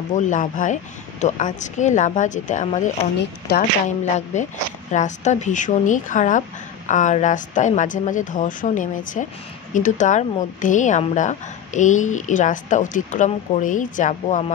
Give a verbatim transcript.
লাভায়। তো আজকে লাভা যেতে আমাদের অনেকটা টাইম লাগবে। রাস্তা ভীষণই খারাপ আর রাস্তায় মাঝে মাঝে ধসও নেমেছে, কিন্তু তার মধ্যেই আমরা এই রাস্তা অতিক্রম করেই যাব আমার